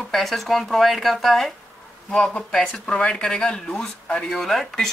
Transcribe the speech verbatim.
Passage कौन provide करता है? वो आपको पैसेज प्रोवाइड करेगा लूज अरियोलर टिश्यू।